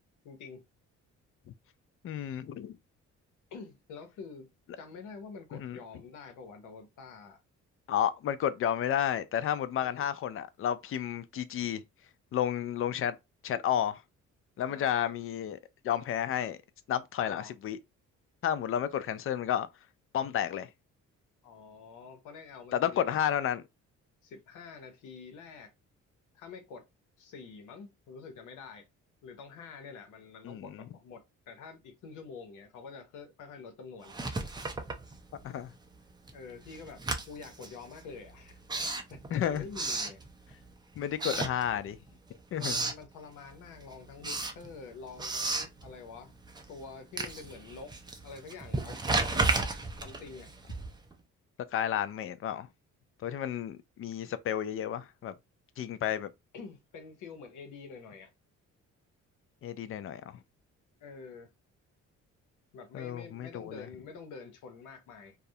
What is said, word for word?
จริงอืมๆแล้วคือจำไม่ได้ว่ามันกดอือฮึยอมได้ป่าวะโดต้าอ๋อมันกดยอมไม่ได้แต่ถ้าหมดมากันห้าคนอ่ะเราพิมพ์ จี จี ลงลงแชทแชทออแล้วมันจะอ่ามียอมแพ้ให้นับถอยหลังสิบวิถ้าหมดเราไม่กด cancel มันก็ป้อมแตกเลยอ๋อเพราะในแอลมันจะมีแต่ต้องกดห้าเท่านั้นสิบห้านาทีแรกถ้าไม่กดสี่มั้งรู้สึกจะไม่ได้หรือต้องห้าเนี่ยแหละมันมันต้องกดแบบหมดแต่ถ้าอีกครึ่งชั่วโมงเงี้ยเขาก็จะค่อยๆลดจำนวนเออพี่ก็แบบกูอยากกดยอมมากเลยอ่ะไม่มีไม่ได้กดห้าดิมันทรมานมากลองทั้งวิกเตอร์ลองทั้งอะไรวะตัวที่มันเป็นเหมือนนกอะไรสักอย่างซัมติงอ่ะสกายลานเมดเปล่าตัวที่มันมีสเปลเยอะๆวะแบบยิงไปแบบเป็นฟิลเหมือนเอดีหน่อยๆอ่ะเอดีหน่อยๆเอาเออแบบไม่ไม่ไม่ต้องเดินไม่ต้องเดินชนมากมาย